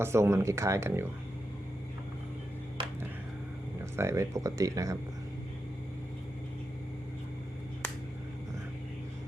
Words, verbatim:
ทรงมันคล้ายๆกันอยู่ใส่ไว้ปกตินะครับ